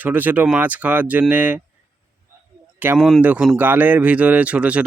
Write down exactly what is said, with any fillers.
ছোট ছোট মাছ খাওয়ার জন্যে কেমন দেখুন গালের ভিতরে ছোট ছোট